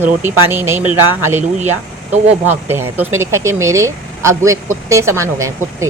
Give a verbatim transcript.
रोटी पानी नहीं मिल रहा, हालेलुया, तो वो भौंकते हैं। तो उसमें लिखा है कि मेरे अगुए कुत्ते समान हो गए हैं, कुत्ते।